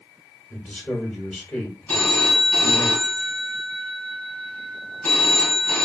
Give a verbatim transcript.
It discovered your escape.